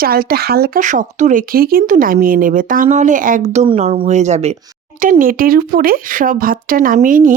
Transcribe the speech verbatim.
চালটা হালকা শক্ত রেখেই কিন্তু নামিয়ে নেবে, তা নাহলে একদম নরম হয়ে যাবে। একটা নেটের উপরে সব ভাতটা নামিয়ে নিয়ে